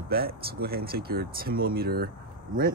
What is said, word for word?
back. So go ahead and take your ten millimeter wrench.